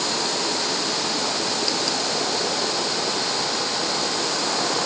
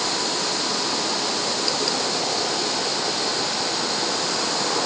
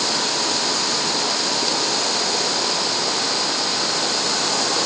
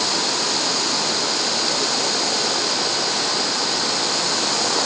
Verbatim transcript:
(no speech)